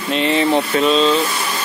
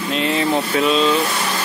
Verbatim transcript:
Ini mobil